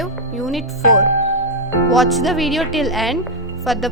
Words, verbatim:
Unit four. Watch the video till end for the